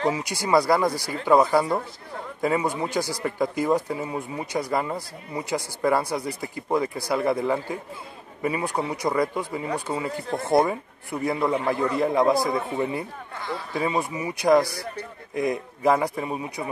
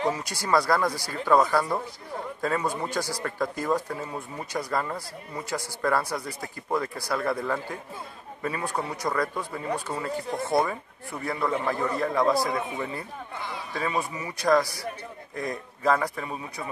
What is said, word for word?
con muchísimas ganas de seguir trabajando. Tenemos muchas expectativas, tenemos muchas ganas, muchas esperanzas de este equipo de que salga adelante. Venimos con muchos retos, venimos con un equipo joven, subiendo la mayoría en la base de juvenil. Tenemos muchas eh, ganas, tenemos muchos